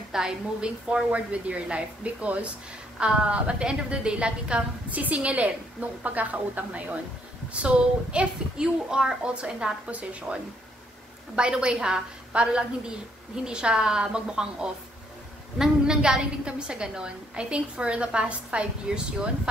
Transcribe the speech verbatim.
time moving forward with your life because uh, at the end of the day, lagi kang sisingilin nung pagkakautang na yon. So, if you are also in that position, by the way ha, para lang hindi hindi siya magmukhang off, nang nanggaling din kami sa ganon. I think for the past five years yun,